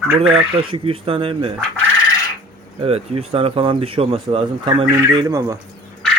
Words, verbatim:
Burada yaklaşık yüz tane mi? Evet, yüz tane falan dişi olması lazım. Tam emin değilim ama